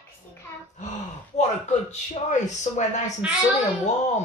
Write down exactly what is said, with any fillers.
What a good choice. Somewhere nice and sunny and warm.